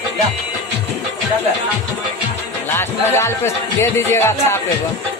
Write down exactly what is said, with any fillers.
Last में गाल पे दे दीजिएगा छापे को।